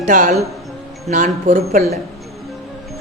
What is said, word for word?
நான் பொறுப்பல்ல.